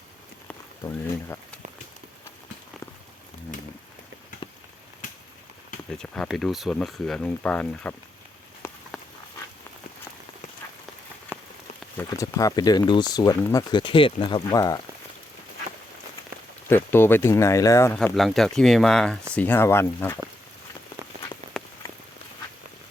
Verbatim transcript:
ตรงนี้นะครับเดี๋ยวจะพาไปดูสวนมะเขือลุงปานนะครับเดี๋ยวก็จะพาไปเดินดูสวนมะเขือเทศนะครับว่าเติบโตไปถึงไหนแล้วนะครับหลังจากที่มีมา สี่ห้า วันนะครับ